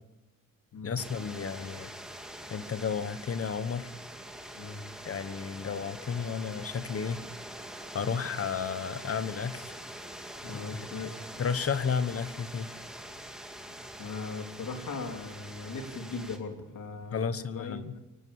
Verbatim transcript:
مم. اصلا يعني انت جوعتني يا عمر، مم. يعني جوعتني وانا شكلي ايه، اروح آه، اعمل اكل. آه، ترشح لي اعمل اكل فيه؟ أنا بصراحة يعني ليك في البيتزا برضه خلاص فأنا رأيي. انا